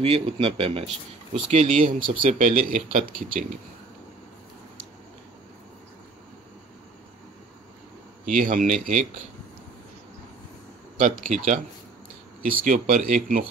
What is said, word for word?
हुई है उतना पैमाइश। उसके लिए हम सबसे पहले एक ख़त खींचेंगे। ये हमने एक ख़त खींचा, इसके ऊपर एक नुक्ता